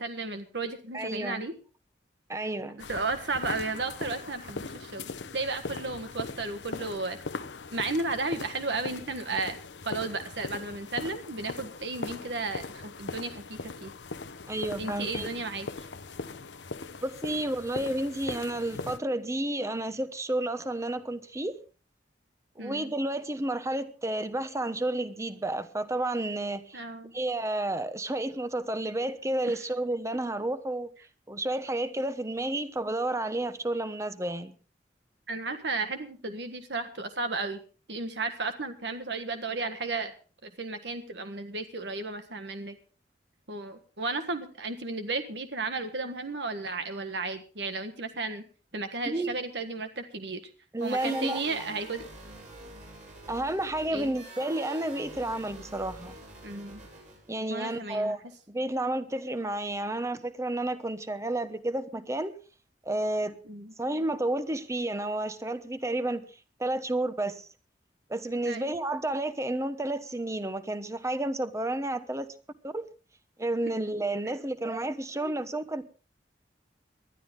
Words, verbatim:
سلم البروجكت اللي شغالين ايوه عليه. ايوه. بتبقى وقت صعب قوي، ده اكتر وقت انا ما بحبوش في الشغل، تلاقي بقى كله متوتر وكله، مع ان بعدها بيبقى حلو قوي ان احنا بنبقى خلاص بقى بعد ما بنسلم بناخد زي يومين كده الدنيا خفيفه فيه. ايوه انتي ايه فاهمك. الدنيا معاكي؟ بصي والله يا بنتي، انا الفتره دي انا سبت الشغل اصلا اللي انا كنت فيه، امم. ودلوقتي في مرحله البحث عن شغل جديد بقى. فطبعا اه. هي شويه متطلبات كده للشغل اللي انا هروحه، وشويه حاجات كده في دماغي، فبدور عليها في شغله مناسبه يعني. انا عارفه حته التدوير دي بصراحه بتبقى صعبه قوي، تبقي مش عارفه اصلا، كمان بتقعدي بقى تدوري على حاجه في المكان تبقى مناسباكي قريبه مثلا منك. و... وانا اصلا بت... انت بالنسبه لك بيئه العمل وكده مهمه ولا ع- ولا عادي؟ يعني لو انت مثلا في مكان هتشتغلي بتاخدي مرتب كبير لا ومكان لا لا، تاني هيكون اهم حاجه ايه. بالنسبه لي انا بيئه العمل بصراحه. امم. يعني وانا انا كمان بحس. بيئه العمل بتفرق معايا. يعني انا فاكره ان انا كنت شغاله قبل كده في مكان، آه، مم. صحيح ما طولتش فيه، انا هو اشتغلت فيه تقريبا ثلاث شهور بس. بس بالنسبه لي عدوا عليا كانهم ثلاث سنين، وما كانش حاجه مصبراني على الثلاث شهور دول غير ان ال- الناس اللي كانوا معايا في الشغل نفسهم كانوا